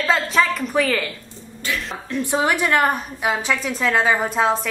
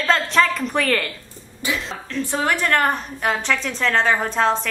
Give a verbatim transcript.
But check completed. So we went to, uh, um, checked into another hotel, stayed